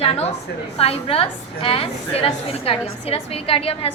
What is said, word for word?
Fibrous and Ceraspericadium. Ceraspericadium has